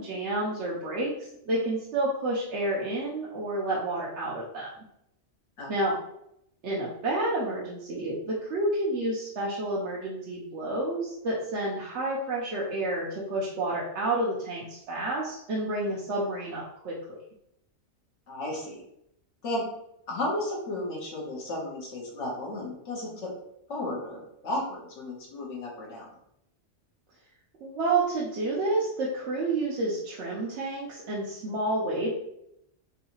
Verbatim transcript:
jams or breaks, they can still push air in or let water out of them. Now, Okay. in a bad emergency, the crew can use special emergency blows that send high pressure air to push water out of the tanks fast and bring the submarine up quickly. I see. Then, how does the crew make sure the submarine stays level and doesn't tip forward or backwards when it's moving up or down? Well, to do this, the crew uses trim tanks and small weight